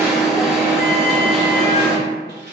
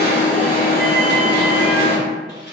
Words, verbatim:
(no speech)